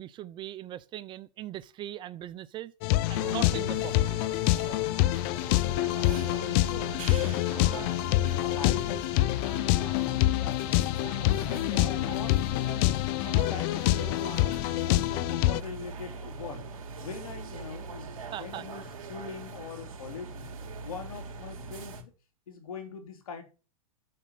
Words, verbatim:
We should be investing in industry and businesses and not in the property. So I personally believe uh, if I want a life to go on, what will make it work? When I say when I'm not swimming or college, one of my friends is going to this kind